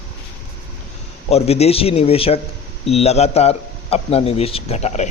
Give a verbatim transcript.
और विदेशी निवेशक लगातार अपना निवेश घटा रहे हैं।